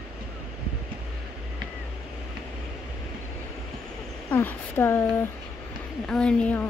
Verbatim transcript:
After El Niño.